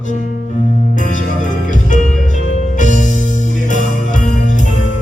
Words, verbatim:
이 시간도 좋게